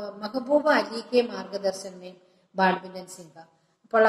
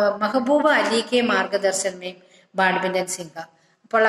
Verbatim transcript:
Mehbooba Ali K മാർഗദർശൻ में badminton Singh. അപ്പോൾ